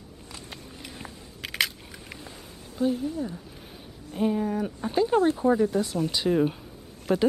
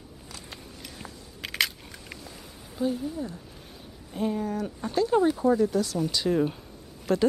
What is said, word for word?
But yeah, and I think I recorded this one too, but this